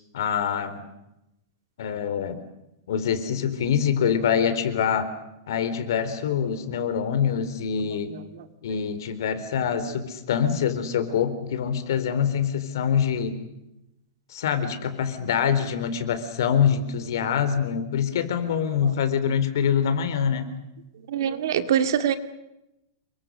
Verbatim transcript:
a, é, o exercício físico, ele vai ativar aí diversos neurônios e, e diversas substâncias no seu corpo que vão te trazer uma sensação de, sabe, de capacidade, de motivação, de entusiasmo. Por isso que é tão bom fazer durante o período da manhã, né? É, e por isso eu também